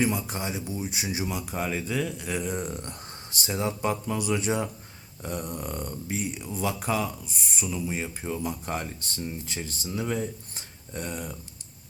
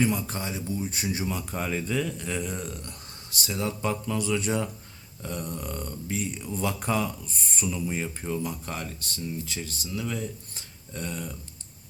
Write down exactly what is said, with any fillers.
Bir makale, bu üçüncü makalede e, Sedat Batmaz Hoca e, bir vaka sunumu yapıyor makalesinin içerisinde ve e,